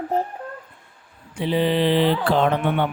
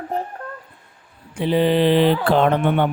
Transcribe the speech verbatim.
ഇതിൽ കാണുന്ന